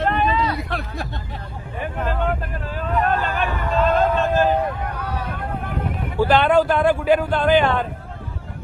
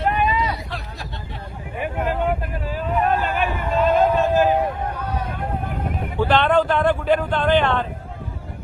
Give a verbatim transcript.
उतारो उतारो गुड्डे उतारो यार।